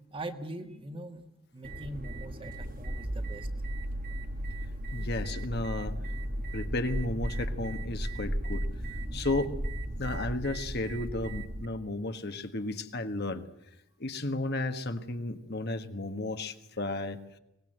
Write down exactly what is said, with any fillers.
I believe, you know, making momos at home is the best thing. Yes, no, preparing momos at home is quite good. So now I will just share you the no, momos recipe which I learned. It's known as something known as momos fry